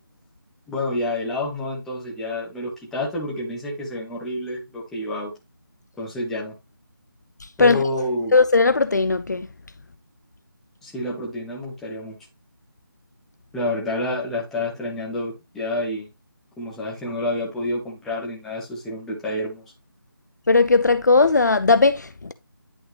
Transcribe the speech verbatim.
Bueno, ya helados no, entonces ya me los quitaste porque me dices que se ven horribles lo que yo hago. Entonces ya no. Pero entonces, ¿te Pero gustaría la proteína o qué? sí, la proteína me gustaría mucho. La verdad la, la estaba extrañando ya y como sabes que no la había podido comprar ni nada, eso sí era un detalle hermoso. Pero qué otra cosa, dame,